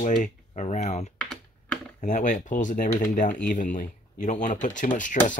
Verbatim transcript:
way around, and that way it pulls it everything down evenly. You don't want to put too much stress